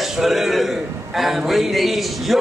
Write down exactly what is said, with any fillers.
And we need your